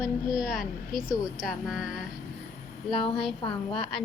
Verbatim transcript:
เพื่อนๆพี่สูตรจะมาเล่าให้ฟังว่าอัน